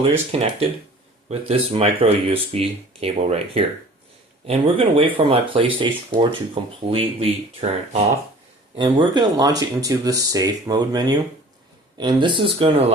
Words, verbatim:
is connected with this micro U S B cable right here. And we're going to wait for my PlayStation four to completely turn off. And we're going to launch it into the safe mode menu. And this is going to